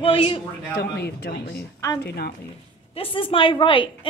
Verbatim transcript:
Will you? Don't leave, don't leave. Um, Do not leave. This is my right.